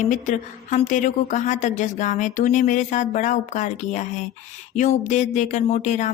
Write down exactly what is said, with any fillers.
मित्र, हम तेरे को कहाँ तक जसगावें, तूने मेरे साथ बड़ा उपकार किया है। यूँ उपदेश देकर मोटे राम